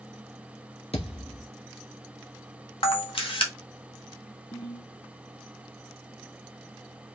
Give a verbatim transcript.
(no speech)